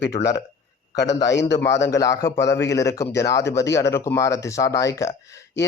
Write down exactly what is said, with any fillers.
குறிப்பிட்டுள்ளார். கடந்த ஐந்து மாதங்களாக பதவியில் இருக்கும் ஜனாதிபதி அனுரகுமார திசாநாயக்க